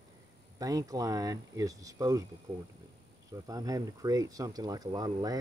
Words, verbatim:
bank line is disposable cord to me. So if I'm having to create something like a lot of lab